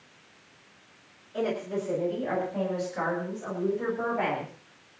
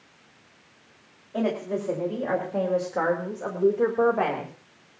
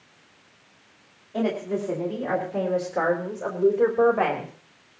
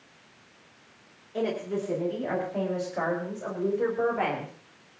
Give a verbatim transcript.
In its vicinity are the famous gardens of Luther Burbank.